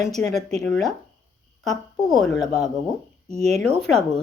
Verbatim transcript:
orange നിറത്തിലുള്ള cup പോലുള്ള ഭാഗവും യെല്ലോ ഫ്ലവേഴ്സ്